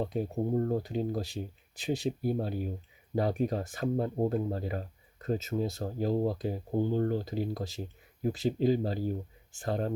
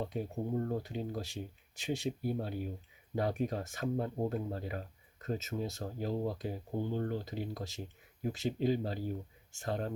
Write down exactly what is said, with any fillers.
께 곡물로 드린 것이 칠십이 마리요 나귀가 삼만 오백 마리라. 그 중에서 여호와께 곡물로 드린 것이 육십일 마리요 사람이